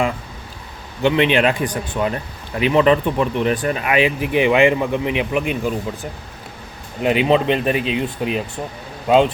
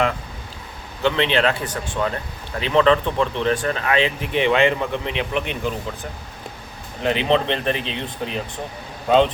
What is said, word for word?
ગમે ત્યાં રાખી શકશો. આને રિમોટ અડધું પડતું રહેશે અને આ એક જગ્યાએ વાયરમાં ગમે ત્યાં પ્લગ ઇન કરવું પડશે એટલે રિમોટ બેલ તરીકે યુઝ કરી શકશો. ભાવ